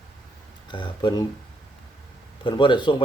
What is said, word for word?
อ่าเพิ่นเพิ่นบ่ได้ส่ง